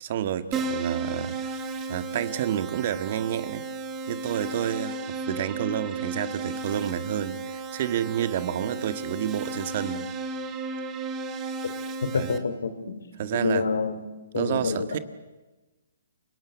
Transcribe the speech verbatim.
xong rồi kiểu là à, tay chân mình cũng đều phải nhanh nhẹn ấy. Như tôi tôi học từ đánh cầu lông, thành ra tôi thấy cầu lông mệt hơn, chứ như đá bóng là tôi chỉ có đi bộ trên sân thôi. Thật ra là nó do sở thích.